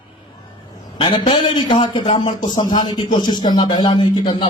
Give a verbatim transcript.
मैंने पहले भी कहा कि ब्राह्मण को समझाने की कोशिश करना, बहलाने की करना